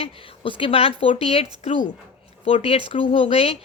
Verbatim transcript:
उसके बाद forty eight screw forty eight screw हो गए।